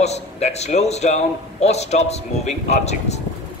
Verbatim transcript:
that slows down or stops moving objects.